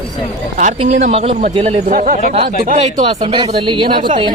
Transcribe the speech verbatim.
ಆರು ತಿಂಗಳಿಂದ ಮಗಳು ಜೈಲಲ್ಲಿ ಇದ್ರು, ದುಃಖ ಇತ್ತು ಆ ಸಂದರ್ಭದಲ್ಲಿ, ಏನಾಗುತ್ತೆ?